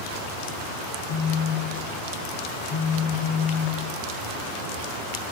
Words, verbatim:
(no speech)